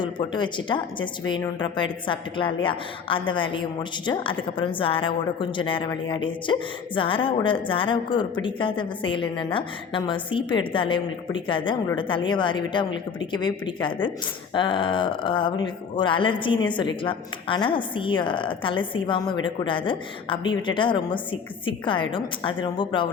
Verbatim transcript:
தூள் போட்டு வச்சுட்டா ஜஸ்ட் வேணுன்றப்ப எடுத்து சாப்பிட்டுக்கலாம் இல்லையா. அந்த வேலையை முடிச்சுட்டு அதுக்கப்புறம் ஜாராவோட கொஞ்சம் நேரம் விளையாடிச்சு. ஜாராவோட ஜாராவுக்கு ஒரு பிடிக்காத செயல் என்னென்னா, நம்ம சீப்பு எடுத்தாலே அவங்களுக்கு பிடிக்காது, அவங்களோட தலையை வாரி விட்டு அவங்களுக்கு பிடிக்கவே பிடிக்காது. அவங்களுக்கு ஒரு அலர்ஜின்னே சொல்லிக்கலாம். ஆனால் சீ தலை சீவாமல் விடக்கூடாது, அப்படி விட்டுட்டால் ரொம்ப சிக் சிக்காகிடும். அது ரொம்ப ப்ராப்ளம்.